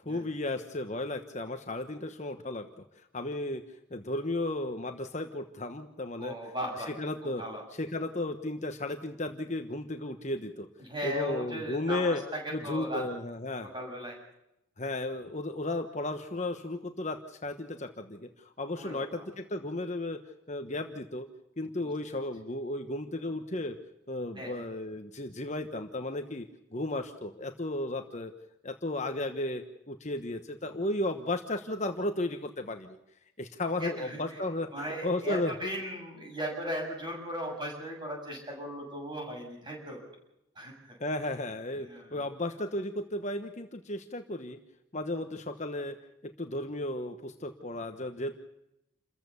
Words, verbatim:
খুব ইয়ে আসছে, ভয় লাগছে। আমার সাড়ে তিন টার সময় ওঠা লাগতো। আমি ধর্মীয় মাদ্রাসায় পড়তাম। তার মানে ও বাহ! বাহ! এটা সেখানে তো খুব ভালো। সেখানে তো তিন টা সাড়ে তিন টার দিকে ঘুম থেকে উঠিয়ে দিত। হ্যাঁ, এবং হ্যাঁ, ওই যে ঘুমে নামাজ থাকে তো ঝু রাত হ্যাঁ, হ্যাঁ। সকাল বেলায়। হ্যাঁ, ওদে ওরা পড়াশোনা শুরু করত রাত সাড়ে তিন টা চার টার দিকে। অবশ্য ওরে নয় টার দিকে বাবা! একটা ঘুমের এ আ গ্যাপ দিত। কিন্তু ওই স ঘু ওই ঘুম থেকে উঠে আ বা হ্যাঁ। ঝি ঝিমাইতাম। তার মানে কি ঘুম আসতো। এত রাত্রে এত আগে, আগে উঠিয়ে দিয়েছে। তা ওই অভ্যাসটা আসলে তারপরেও তৈরি করতে পারিনি। এটা আমার এত অভ্যাসটা মানে এতদিন ইয়া করে এত জোর করে অভ্যাস তৈরি করার চেষ্টা করল তবুও হয়নি, তাই তো? হ্যাঁ, হ্যাঁ, হ্যাঁ। এই ওই অভ্যাসটা তৈরি করতে পারিনি কিন্তু চেষ্টা করি মাঝে মধ্যে সকালে একটু ধর্মীয় পুস্তক পড়া। য যে